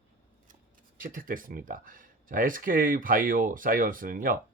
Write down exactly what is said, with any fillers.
채택됐습니다. 자, 에스케이바이오사이언스는요